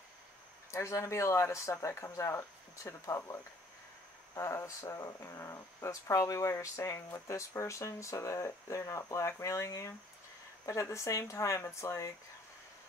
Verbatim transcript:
there's going to be a lot of stuff that comes out to the public. Uh, so, you know, that's probably why you're staying with this person, so that they're not blackmailing you. But at the same time, it's like,